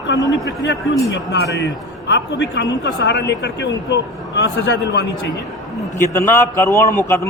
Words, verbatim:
कानूनी प्रक्रिया क्यों नहीं अपना रहे हैं? आपको भी कानून का सहारा लेकर के उनको सजा दिलवानी चाहिए। कितना करोड़ मुकदमा